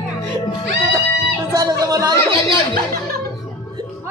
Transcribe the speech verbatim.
Sana sa malayo.